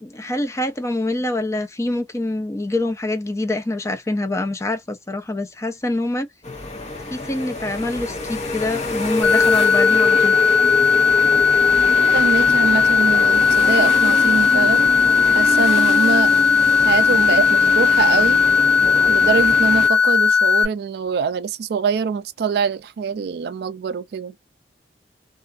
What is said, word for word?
هل الحياة تبقى مملة ولا في ممكن يجي لهم حاجات جديدة احنا مش عارفينها بقى؟ مش عارفة الصراحة، بس حاسة ان هما في سن اتعمل له سكيب كده وهم دخلوا على بعضين على طول. فهماكي عامة، تصدقي أقنعتيني فعلا. حاسة ان هما حياتهم بقت مفتوحة قوي لدرجة ان هما فقدوا شعور انه انا لسه صغير ومتطلع للحياة لما اكبر وكده.